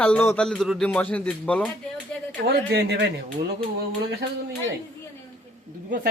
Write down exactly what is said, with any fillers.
ছাড়লো তাহলে দুটো ডিম বসিয়ে দিত বলো। ওরে দেন দেবে না, ও লোক ও লোকের সাথে তুমি নাই দুটো